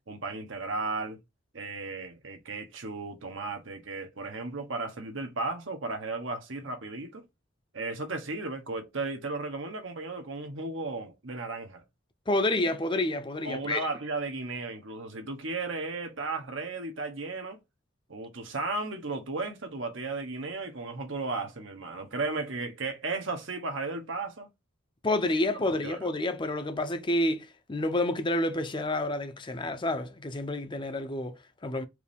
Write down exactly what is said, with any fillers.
un pan integral, eh, eh, ketchup, tomate, que por ejemplo para salir del paso o para hacer algo así rapidito, eh, eso te sirve, co- te, te lo recomiendo acompañado con un jugo de naranja. Podría, podría, podría. O una pe- batida de guineo, incluso. Si tú quieres, eh, estás ready, estás lleno. O tu sándwich, tú lo tuestas, tu batida de guineo y con eso tú lo haces, mi hermano. Créeme que, que eso así para salir del paso, Podría, no podría, funciona. podría, pero lo que pasa es que no podemos quitarle lo especial a la hora de cenar, ¿sabes? Que siempre hay que tener algo, por ejemplo.